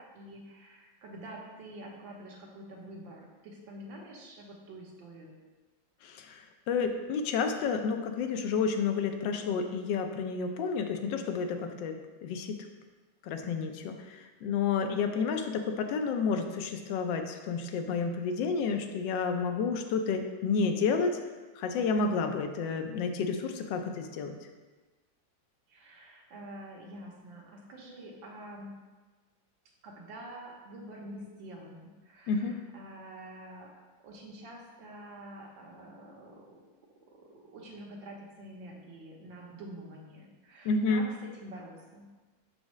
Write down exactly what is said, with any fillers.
И когда ты откладываешь какой-то выбор, ты вспоминаешь вот ту историю? Э, не часто, но, как видишь, уже очень много лет прошло, и я про нее помню. То есть не то, чтобы это как-то висит красной нитью, но я понимаю, что такой паттерн, он может существовать, в том числе в моем поведении, что я могу что-то не делать, хотя я могла бы это найти ресурсы, как это сделать. Э, ясно. А скажи, а когда выбор не сделан, Мгм. э, очень часто э, очень много тратится энергии на обдумывание. Как с Мгм. этим бороться?